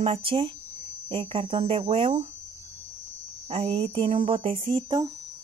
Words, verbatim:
maché, eh, cartón de huevo. Ahí tiene un botecito